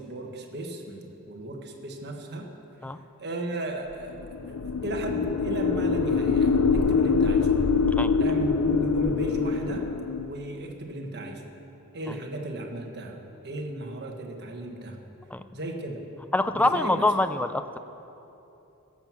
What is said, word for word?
الورك سبيس والورك سبيس نفسها اه, آه الى حد الى ما لا نهايه، تكتب اللي انت عايزه. اعمل جوجل بيج واحده واكتب اللي انت عايزه، ايه الحاجات اللي عملتها، ايه المهارات اللي اتعلمتها زي كده. انا كنت بعمل الموضوع مانيوال اكتر.